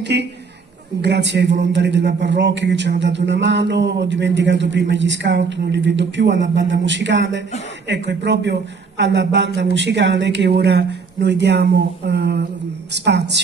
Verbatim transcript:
Grazie ai volontari della parrocchia che ci hanno dato una mano, ho dimenticato prima gli scout, non li vedo più, alla banda musicale. Ecco, è proprio alla banda musicale che ora noi diamo eh, spazio.